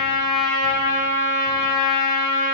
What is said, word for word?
(no speech)